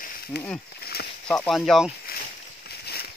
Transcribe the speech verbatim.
Mm -mm. Sak panjang.